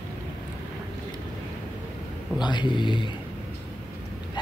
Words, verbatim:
والله